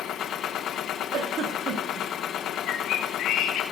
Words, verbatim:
(no speech)